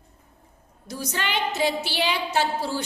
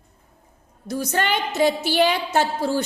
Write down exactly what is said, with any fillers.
दूसरा है तृतीय तत्पुरुष।